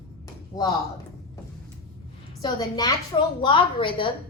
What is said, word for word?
log. So the natural logarithm